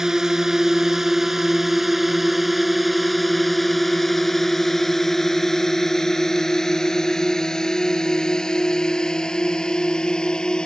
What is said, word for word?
(no speech)